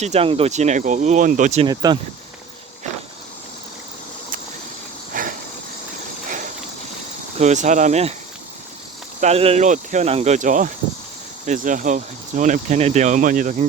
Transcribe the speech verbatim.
시장도 지내고 의원도 지냈던 그 사람의 딸로 태어난 거죠. 그래서 저는 케네디 어머니도 굉장히